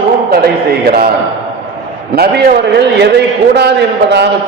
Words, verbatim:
தடை செய்கிறார். நபி அவர்கள் எதை கூடாது என்பதாக